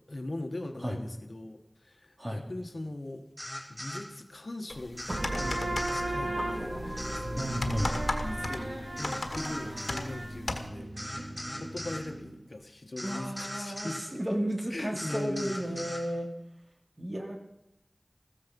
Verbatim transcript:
えものではないんですけど、はい。逆にその美術鑑賞みたいなものに近いので、そのはい。感性の表現の表現っていうかね、言葉選びが非常に難しいです。ああ、難しそうですね。いや、